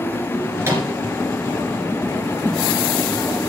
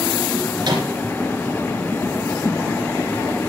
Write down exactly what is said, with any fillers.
(no speech)